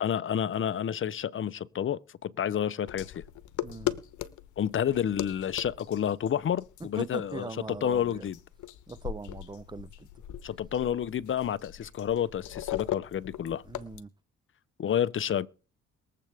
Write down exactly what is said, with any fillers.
انا انا انا انا شاري الشقه متشطبه، فكنت عايز اغير شويه حاجات فيها. مم. قمت هادد الشقه كلها طوب احمر وبنيتها، يا شطبتها من نهار اول ابيض. وجديد. ده طبعا موضوع مكلف جدا. شطبتها من اول وجديد بقى، مع تاسيس كهرباء وتاسيس سباكه والحاجات دي كلها، مم. وغيرت الشقه